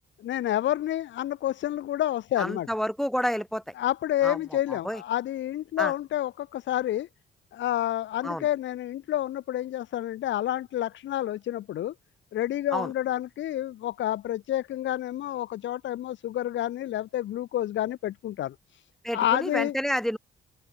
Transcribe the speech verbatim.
నేనెవరిని అన్న క్వెషన్‌లు కూడా అంత వస్తాయన్నమాట. వరకు కూడా ఎళ్ళిపోతాయి. అప్పుడు ఏమి అమ్మ చేయలేం. బాబోయ్! అది ఇంట్లో ఆ! ఉంటే ఒక్కొక్కసారి ఆహ్, అవును. అందుకే నేను ఇంట్లో ఉన్నప్పుడు ఏం చేస్తానంటే, అలాంటి లక్షణాలొచ్చినప్పుడు రెడీగా అవును. ఉండడానికి ఒక ప్రత్యేకంగానేమో ఒక చోటేమో షుగర్ గాని, లేకపోతే గ్లూకోజ్ గాని పెట్టుకుంటాను. పెట్టుకొని అది వెంటనే అది